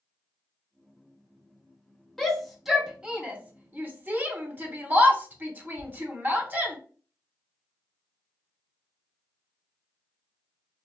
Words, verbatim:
Mister Penis, you seem to be lost between two mountains.